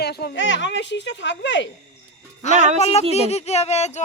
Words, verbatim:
এই আমের শীষটা থাকবে না, আমি দিয়ে দিতে হবে।